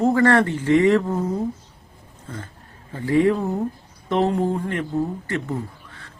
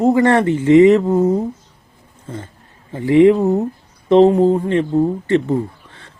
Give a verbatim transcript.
ဘူးကနန်းသည်လေးဘူးလေးဘူးသုံးဘူးနှစ်ဘူးတစ်ဘူး